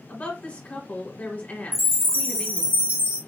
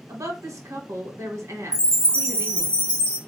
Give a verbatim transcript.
Above this couple there was Anne, Queen of England.